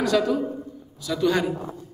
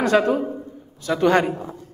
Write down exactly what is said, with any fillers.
satu satu hari.